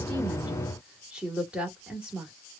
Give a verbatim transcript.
demon. She looked up and smiled.